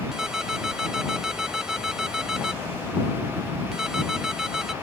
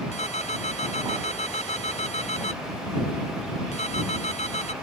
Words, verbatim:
(no speech)